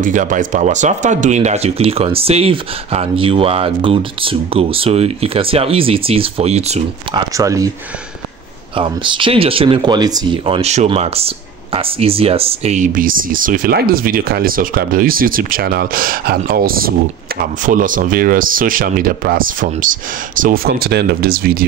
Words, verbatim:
gigabytes per hour. So after doing that, you click on save and you are good to go. So you can see how easy it is for you to actually um, change your streaming quality on Showmax as easy as A B C. So if you like this video, kindly subscribe to this YouTube channel and also um, follow us on various social media platforms. So we've come to the end of this video.